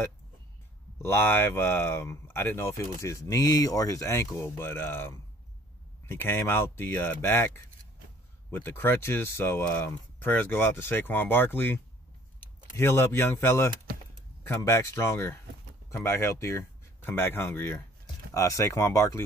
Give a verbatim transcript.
live. Um, I didn't know if it was his knee or his ankle, but um, he came out the uh, back with the crutches. So um, prayers go out to Saquon Barkley. Heal up, young fella. Come back stronger. Come back healthier. Come back hungrier. Uh, Saquon Barkley.